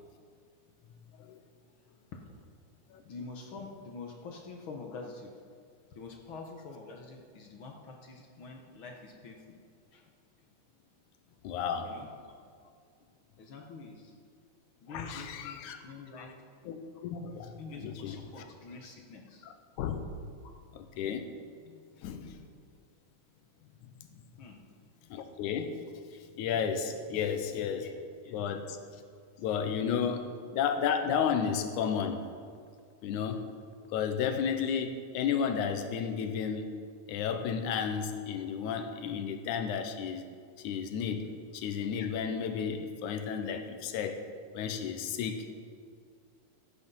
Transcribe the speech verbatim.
The most form, the most positive form of gratitude, the most powerful form of gratitude is the one practiced when life is painful. You know, Wow. example is being grateful when life, being grateful for support during sickness. Okay. Hmm. Okay. Yes, yes, yes. But but you know that that that one is common, you know, because definitely anyone that has been given a helping hands in the one in the time that she is she is need she's in need when maybe for instance like you said when she is sick